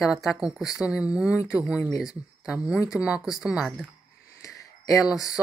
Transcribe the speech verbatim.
Ela tá com um costume muito ruim mesmo, tá muito mal acostumada. Ela só